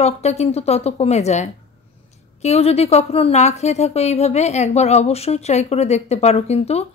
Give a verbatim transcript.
টকটা কিন্তু তত কমে যায়। কেউ যদি কখনো না খেয়ে থাকো এইভাবে একবার অবশ্যই ট্রাই করে দেখতে পারো কিন্তু।